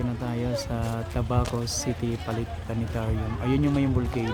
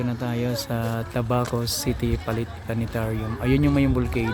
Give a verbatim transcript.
na tayo sa Tabaco City Palit Planetarium. Ayun yung may volcano.